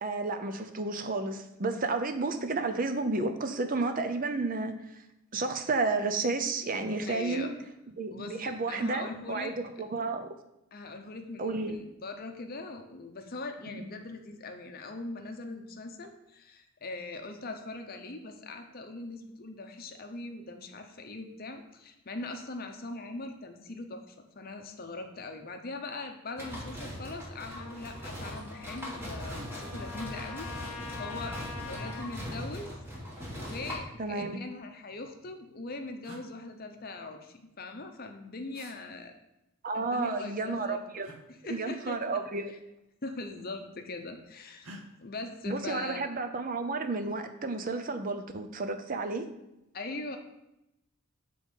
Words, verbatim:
آه لا ما شفتوش خالص، بس قريت بوست كده على الفيسبوك بيقول قصته ان هو تقريبا آه، شخص غشاش يعني خاين، ايوه، بي- بص بيحب انا واحدة وعايز هقولهولك يخطبها. هقولهولك من من قولي. بره كده، بس هو يعني بجد لذيذ قوي. انا اول ما نزل المسلسل آه قلت هتفرج عليه، بس قعدت اقول الناس بتقول ده وحش قوي وده مش عارفه ايه وبتاع، مع ان اصلا عصام عمر تمثيله تحفه. فانا استغربت قوي بعديها بقى، بعد ما المسلسل خلص قعدوا يقولوا لا فعلا ده حلو وقصته لذيذه قوي. هو اوريدي متجوز، وكان تمام. هيخطب ومتجوز واحده تالته عرفي، فاهمه؟ فالدنيا الدنيا اه يا بايظه نهار سيكا. ابيض، يا نهار ابيض. بالظبط كده. بس ف بصي وانا بحب عصام عمر من وقت مسلسل بالطو، اتفرجتي عليه؟ ايوه